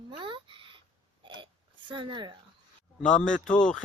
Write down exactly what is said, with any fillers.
Ama e, sanırım. Name to